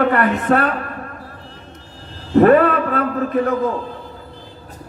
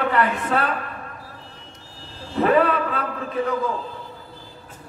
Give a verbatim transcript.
का हिस्सा हो आप रामपुर के लोगों।